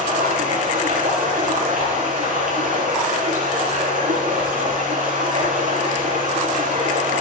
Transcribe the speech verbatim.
(no speech)